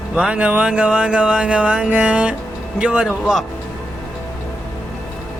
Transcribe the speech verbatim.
வாங்க வாங்க வாங்க வாங்க வாங்க இங்கே வரும் வா.